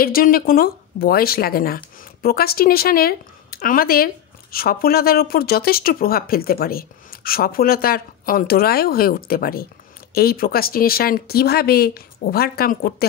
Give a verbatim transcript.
এর জন্য কোনো বয়স লাগে না। প্রোক্রাস্টিনেশনের আমাদের সফলতার ওপর যথেষ্ট প্রভাব ফেলতে পারে, সফলতার অন্তরায়ও হয়ে উঠতে পারে। এই প্রোক্রাস্টিনেশন কিভাবে ওভারকাম করতে